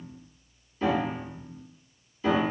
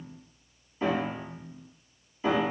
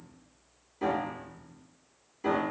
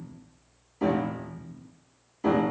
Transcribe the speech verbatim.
(no speech)